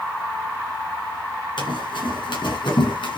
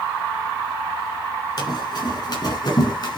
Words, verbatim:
(no speech)